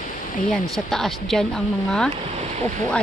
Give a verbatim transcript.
Ayan, sa taas dyan ang mga upuan.